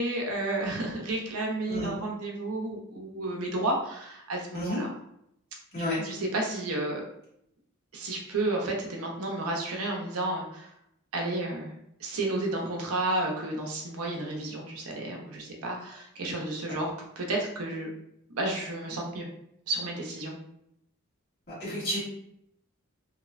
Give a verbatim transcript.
et heu, réclamer un Mmh. rendez-vous ou heu, mes droits à ce Mmh mh. moment-là. Ouais. Je sais pas si, heu, si je peux, en fait, dès maintenant me rassurer en me disant, heu: «Allez, heu, c'est noté dans le contrat, heu, que dans six mois, il y a une révision du salaire» ou je sais pas, quelque chose de ce Ouais. genre pour peut-être que je bah, je me sente mieux sur mes décisions. Bah, effectiv